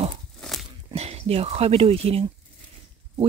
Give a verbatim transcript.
เดี๋ยวค่อยไปดูอีกทีนึง